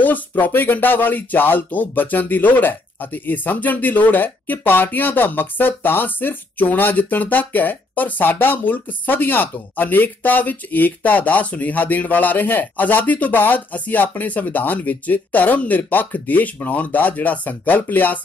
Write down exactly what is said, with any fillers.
ਉਸ ਪ੍ਰੋਪੇਗੰਡਾ ਵਾਲੀ ਚਾਲ ਤੋਂ ਬਚਣ ਦੀ ਲੋੜ ਹੈ ਅਤੇ ਇਹ ਸਮਝਣ ਦੀ ਲੋੜ ਹੈ ਕਿ ਪਾਰਟੀਆਂ ਦਾ ਮਕਸਦ ਤਾਂ ਸਿਰਫ ਚੋਣਾਂ ਜਿੱਤਣ ਤੱਕ ਹੈ, ਪਰ ਸਾਡਾ ਮੁਲਕ ਸਦੀਆਂ ਤੋਂ ਅਨੇਕਤਾ ਵਿੱਚ ਏਕਤਾ ਦਾ ਸੁਨੇਹਾ ਦੇਣ ਵਾਲਾ ਰਿਹਾ ਹੈ। ਆਜ਼ਾਦੀ ਤੋਂ ਬਾਅਦ ਅਸੀਂ ਆਪਣੇ ਸੰਵਿਧਾਨ ਵਿੱਚ ਧਰਮ ਨਿਰਪੱਖ ਦੇਸ਼ ਬਣਾਉਣ ਦਾ ਜਿਹੜਾ ਸੰਕਲਪ ਲਿਆ